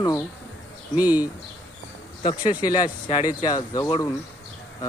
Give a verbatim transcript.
मी तक्षशिला शाळेच्या जवळून